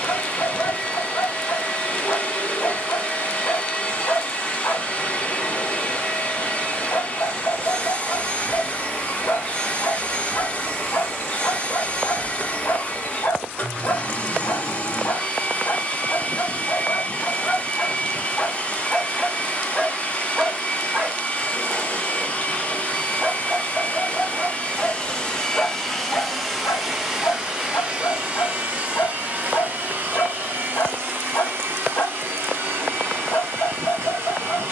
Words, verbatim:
(no speech)